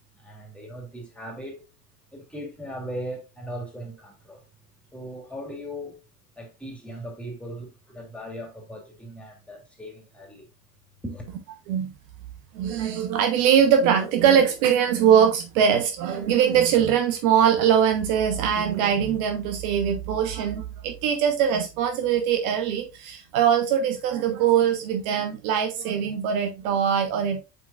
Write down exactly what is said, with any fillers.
And you know this habit, it keeps me aware and also in control. So how do you like teach younger people that value of budgeting and uh, saving early? I believe the practical experience works best, giving the children small allowances and guiding them to save a portion. It teaches the responsibility early. I also discuss the goals with them, like saving for a toy or a